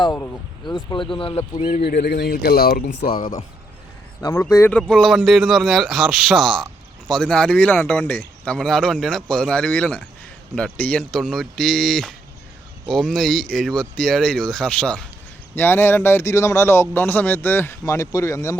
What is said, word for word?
എല്ലാവർക്കും ജോസ് പള്ളിക്കുന്ന് നല്ല പുതിയൊരു വീഡിയോയിലേക്ക് നിങ്ങൾക്ക് എല്ലാവർക്കും സ്വാഗതം. നമ്മളിപ്പോൾ ഈ ട്രിപ്പുള്ള വണ്ടി എന്ന് പറഞ്ഞാൽ ഹർഷ പതിനാല് വീലാണ് കേട്ടോ വണ്ടി. തമിഴ്നാട് വണ്ടിയാണ്, പതിനാല് വീലാണ് ഉണ്ടോ. ടി എൻ തൊണ്ണൂറ്റി ഒന്ന് ഈ എഴുപത്തിയേഴ് ഇരുപത് ഹർഷ. ഞാൻ രണ്ടായിരത്തി ഇരുപത് നമ്മുടെ ലോക്ക്ഡൗൺ സമയത്ത് മണിപ്പൂർ അന്ന് ഞാൻ